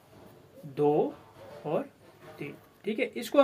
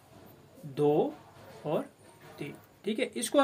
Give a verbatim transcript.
दो और तीन। ठीक है, इसको